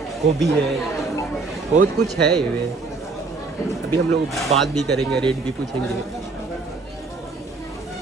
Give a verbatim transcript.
गोभी है, बहुत कुछ है ये। अभी हम लोग बात भी करेंगे, रेट भी पूछेंगे।